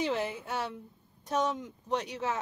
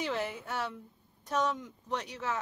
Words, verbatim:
Anyway, um, tell them what you got.